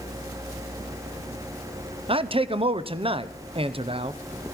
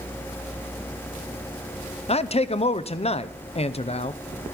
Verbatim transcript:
I'd take him over tonight, answered Al.